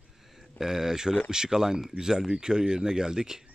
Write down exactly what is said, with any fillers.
Ee, şöyle ışık alan güzel bir köy yerine geldik.